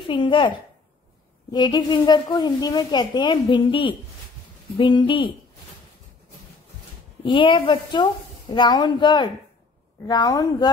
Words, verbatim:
Finger, lady finger को हिंदी में कहते हैं भिंडी, भिंडी। ये है बच्चों राउंड गर्ल, राउंड गर्ल।